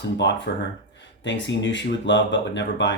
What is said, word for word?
and bought for her, things he knew she would love but would never buy